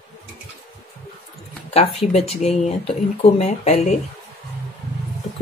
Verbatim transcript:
काफ़ी बच गई हैं तो इनको मैं पहले